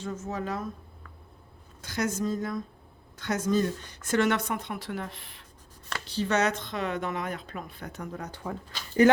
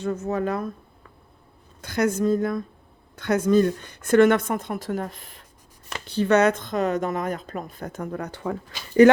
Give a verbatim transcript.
Je vois là treize mille. treize mille. C'est le neuf cent trente-neuf qui va être dans l'arrière-plan en fait hein, de la toile. Et là,